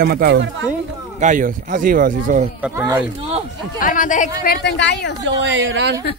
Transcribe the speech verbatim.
¿Ha matado? Sí. Gallos. Así va, si sos experto en gallos. No. Armando es experto en gallos. Yo voy a llorar.